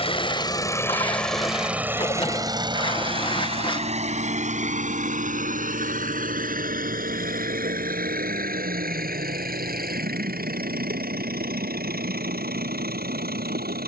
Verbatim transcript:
(no speech)